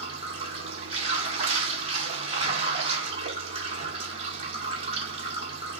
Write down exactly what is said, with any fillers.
(no speech)